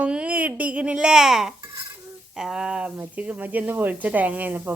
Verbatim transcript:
പൊങ്ങ് കിട്ടിക്കണില്ലേ? ആ മച്ചിക്ക് മച്ചി ഒന്ന് പൊളിച്ച തേങ്ങയാണ്.